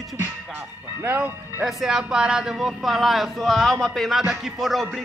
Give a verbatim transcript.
Não, essa é a parada, eu vou falar. Eu sou a alma penada que foram obrigados.